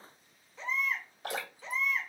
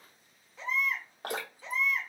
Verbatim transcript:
(no speech)